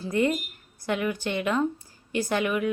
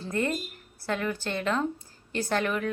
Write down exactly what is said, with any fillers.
Salute చేయడం. ఈ salute